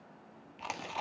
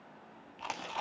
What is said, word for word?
(no speech)